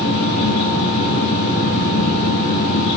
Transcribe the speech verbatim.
(no speech)